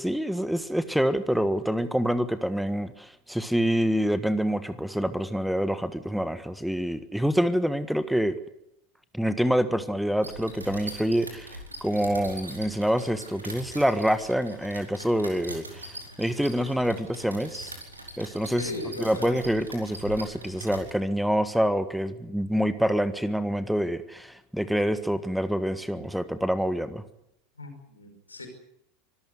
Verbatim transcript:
Sí, es, es, es chévere, pero también comprendo que también sí, sí depende mucho pues de la personalidad de los gatitos naranjas. Y, y justamente también creo que en el tema de personalidad, creo que también influye, como mencionabas esto, que es la raza, en, en el caso de... Me dijiste que tenías una gatita siamés. Esto, no sé si la puedes describir como si fuera, no sé, quizás cara- cariñosa o que es muy parlanchina al momento de, de querer esto, tener tu atención, o sea, te para maullando. Mm, sí.